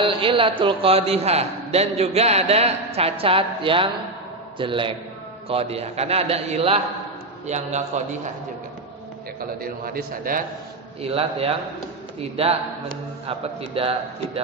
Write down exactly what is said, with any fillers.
illatul qadihah, dan juga ada cacat yang jelek, qadihah. Karena ada ilah yang enggak qadihah juga. Ya, kalau di ilmu hadis ada ilat yang tidak men, apa tidak tidak